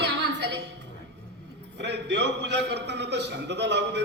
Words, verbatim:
आम्हाला झाले. अरे देवपूजा करताना तर शांतता लागू दे.